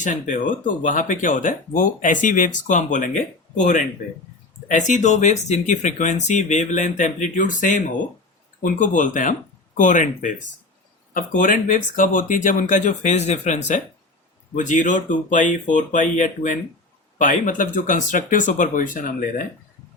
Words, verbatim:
पे हो तो वहाँ पे क्या होता है, वो ऐसी वेव्स को हम बोलेंगे कोहेरेंट वेव। ऐसी दो वेव्स जिनकी फ्रीक्वेंसी, वेवलेंथ, एम्पलीट्यूड सेम हो उनको बोलते हैं हम कोहेरेंट वेव्स। अब कोहेरेंट वेव्स कब होती हैं? जब उनका जो फेज डिफरेंस है वो zero, to pi, four pi या टू एन पाई, मतलब जो कंस्ट्रक्टिव सुपरपोजिशन हम ले रहे हैं